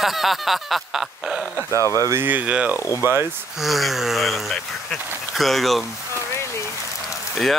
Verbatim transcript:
Nou, we hebben hier uh, ontbijt. Kijk dan. Oh, really? Ja.